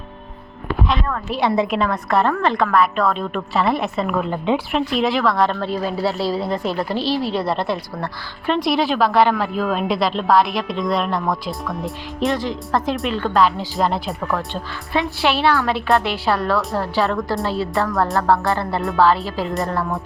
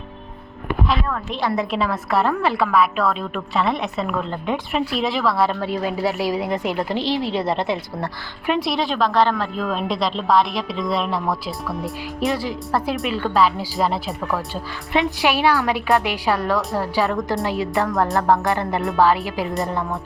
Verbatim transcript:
Hello అండి, అందరికీ నమస్కారం. Welcome back to our YouTube channel SN gold updates. Friends, ఈరోజు బంగారం మరియు వెండి ధరలు ఏ విధంగా సేల్ అవుతుంది ఈ వీడియో ద్వారా తెలుసుకుందాం. ఫ్రెండ్స్, ఈరోజు బంగారం మరియు వెండి ధరలు భారీగా పెరుగుదల నమోదు చేసుకుంది. ఈరోజు పసిడి పిల్లలకు బ్యాడ్ న్యూస్గానే చెప్పుకోవచ్చు. ఫ్రెండ్స్, చైనా అమెరికా దేశాల్లో జరుగుతున్న యుద్ధం వల్ల బంగారం ధరలు భారీగా పెరుగుదల నమోదు